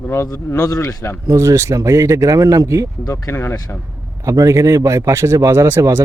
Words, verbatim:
নজরুল ইসলাম। নজরুল ইসলাম ভাইয়া, এটা গ্রামের নাম কি? দক্ষিণ ঘানেশ্বর। আপনার এখানে পাশে যে বাজার আছে, বাজার